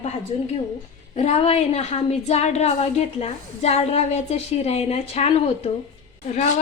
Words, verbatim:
भाजून घेऊ। रवा आहे ना, हा मी जाड रवा घेतला, जाड रव्याचा शिरा आहे ना छान होतो। रवा